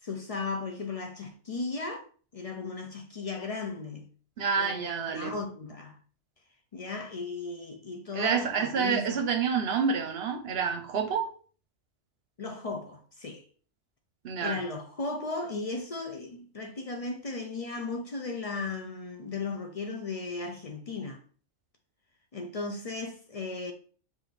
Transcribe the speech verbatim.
se usaba, por ejemplo, la chasquilla, era como una chasquilla grande, Ah, ya, como una dale. onda, ¿ya? Y, y Era todas esa- ese- eso utilizan tenía un nombre, ¿o no? ¿Era jopo? los jopos, sí. Eran Ya. los jopos y eso eh, prácticamente venía mucho de la, mm, de los rockeros de Argentina. Entonces,